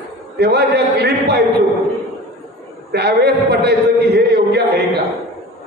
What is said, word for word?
तेव्हा ज्या क्लिप पाहायचो त्यावेळेस पटायचं की हे योग्य आहे का.